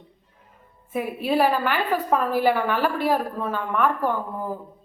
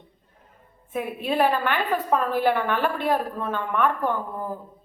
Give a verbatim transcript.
சரி, இதில் நான் மேனிஃபெஸ்ட் பண்ணணும், இல்லை நான் நல்லபடியாக இருக்கணும், நான் மார்க் வாங்கணும்,